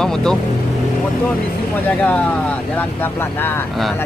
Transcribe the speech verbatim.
Mutu? Motor di sini mau jaga jalan pelan-pelan. Nah, ah.